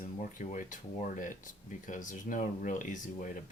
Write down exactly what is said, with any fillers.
and work your way toward it, because there's no real easy way to